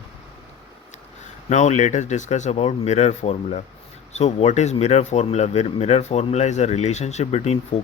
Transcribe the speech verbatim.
Now let us discuss about mirror formula. So what is mirror formula? Mirror formula is a relationship between